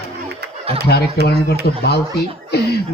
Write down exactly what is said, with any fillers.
আচ্ছা, আরেকটা বানানো করতো বালতি।